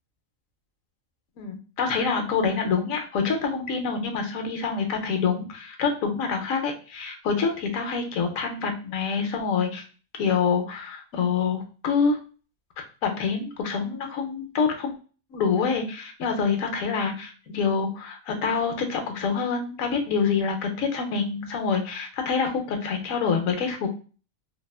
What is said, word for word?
Ừm, tao thấy là câu đấy là đúng nhá. Hồi trước tao không tin đâu, nhưng mà sau đi xong thì tao thấy đúng, rất đúng là đằng khác ấy. Hồi trước thì tao hay kiểu than vặt này, xong rồi kiểu ờ, cứ cảm thấy cuộc sống nó không tốt, không đủ ấy. Nhưng mà giờ thì tao thấy là điều ờ, tao trân trọng cuộc sống hơn, tao biết điều gì là cần thiết cho mình, xong rồi tao thấy là không cần phải theo đuổi mấy cái phục